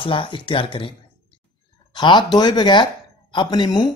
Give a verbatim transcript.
फासला इख्तियार करें। हाथ धोए बगैर अपने मुंह